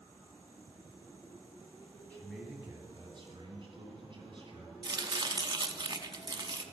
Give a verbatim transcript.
She made again that strange little gesture.